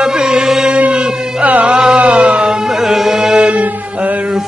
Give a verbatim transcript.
بالآمال